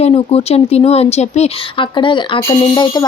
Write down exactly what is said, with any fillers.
నువ్వు కూర్చొని తిను అని చెప్పి అక్కడ అక్కడ నుండి అయితే